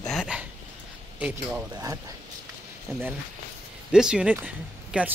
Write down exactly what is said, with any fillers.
that, ate through all of that. And then this unit